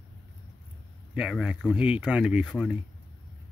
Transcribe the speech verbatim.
That raccoon, he trying to be funny.